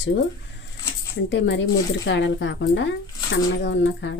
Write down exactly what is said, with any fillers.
అంటే మరీ ముదురు కాడలు కాకుండా సన్నగా ఉన్న కాడ